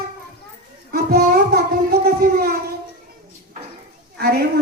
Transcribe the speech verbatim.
आपल्याला स्वातंत्र्य कसे मिळाले? अरे